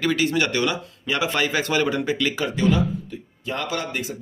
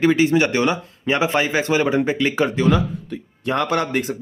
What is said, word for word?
activities में जाते हो ना, यहाँ पे फाइव एक्स वाले बटन पे क्लिक करते हो ना, तो यहाँ पर आप देख सकते